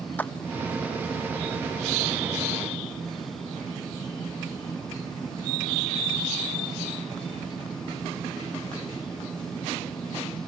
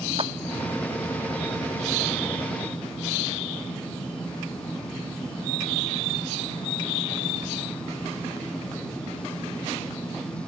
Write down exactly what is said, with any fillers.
(no speech)